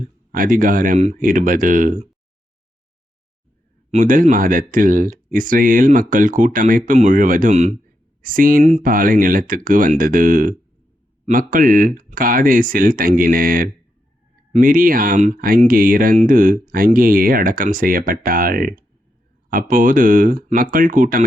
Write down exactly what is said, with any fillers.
அதிகாரம் இருபது. முதல் மாதத்தில் இஸ்ரேல் மக்கள் கூட்டமைப்பு முழுவதும் சீன் பாலை நிலத்துக்கு வந்தது. மக்கள் காதேசில் தங்கினர். மிரியாம் அங்கே இறந்து அங்கேயே அடக்கம் செய்யப்பட்டாள். அப்போது மக்கள் கூட்டமை